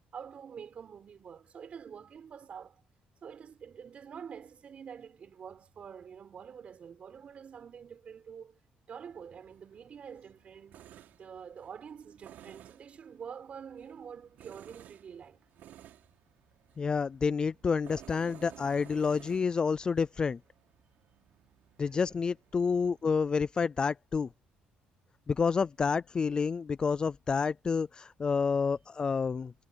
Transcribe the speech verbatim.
how to make a movie work. So it is working for South. So it is it, it is not necessary that it, it works for you know Bollywood as well. Bollywood is something different to Tollywood. I mean, the media is different, the the audience is different, so they should work on you know what the audience really like. Yeah, they need to understand the ideology is also different. They just need to uh, verify that too. Because of that feeling, because of that uh, uh, um,